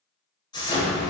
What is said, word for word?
(no speech)